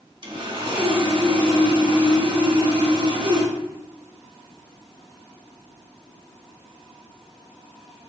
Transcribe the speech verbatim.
(no speech)